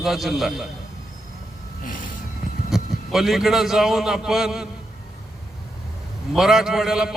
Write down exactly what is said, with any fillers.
जिल्हा पलीकडे जाऊन आपण मराठवाड्याला